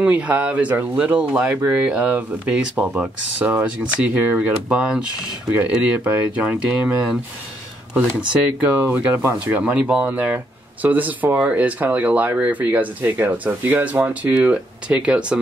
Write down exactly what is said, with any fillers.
we have is our little library of baseball books. So as you can see here, we got a bunch. We got Idiot by Johnny Damon, Jose Canseco, we got a bunch. We got Moneyball in there. So what this is for is kind of like a library for you guys to take out. So if you guys want to take out some